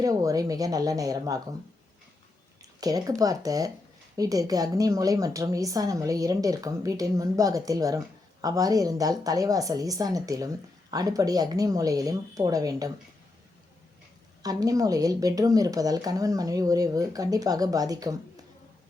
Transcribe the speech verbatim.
ஓரை மிக நல்ல நேரமாகும். கிழக்கு பார்த்த வீட்டிற்கு அக்னி மூலை மற்றும் ஈசான மூலை இரண்டிற்கும் வீட்டின் முன்பாகத்தில் வரும். அவ்வாறு இருந்தால் தலைவாசல் ஈசானத்திலும் அடுப்படி அக்னி மூலையிலும் போட வேண்டும். அக்னி மூலையில் பெட்ரூம் இருப்பதால் கணவன் மனைவி உறவு கண்டிப்பாக பாதிக்கும்.